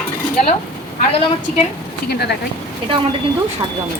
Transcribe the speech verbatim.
গেল। আর গেল আমার চিকেন, চিকেনটা দেখাই। এটা আমাদের কিন্তু ষাট গ্রামের,